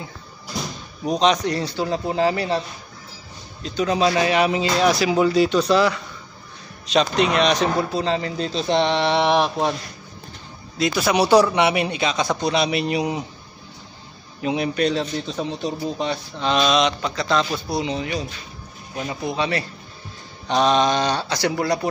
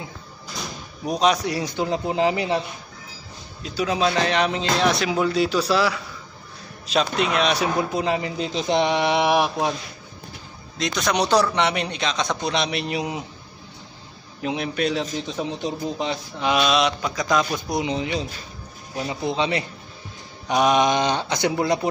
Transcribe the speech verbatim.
Bukas i-install na po namin at ito naman ay aming i-assemble dito sa shafting. I-assemble po namin dito sa kuwan. Dito sa motor namin, ikakasa po namin yung yung impeller dito sa motor bukas. At pagkatapos po noon, yun, kuwan na po kami. Uh, assemble na po